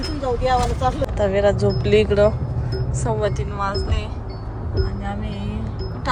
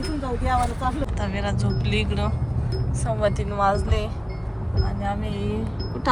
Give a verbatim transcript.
आता वेळा झोपली इकडं, सव्वा तीन वाजले आणि आम्ही